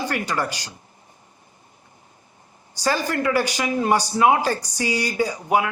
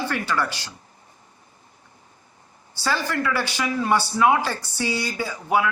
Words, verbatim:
Self-introduction. Self-introduction must not exceed one